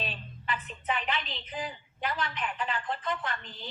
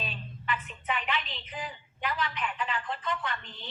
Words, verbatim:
ตัดสินใจได้ดีขึ้นและวางแผนอนาคตข้อความนี้